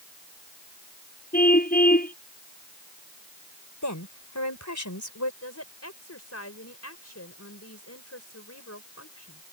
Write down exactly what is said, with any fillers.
Then, her impressions were, does it exercise any action on these intracerebral functions?